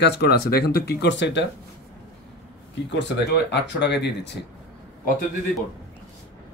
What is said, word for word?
কাজ করা আছে। দেখেন তো কি করছে, এটা কি করছে দেখো, আটশো টাকা দিয়ে দিচ্ছি। কত দিয়ে দিব?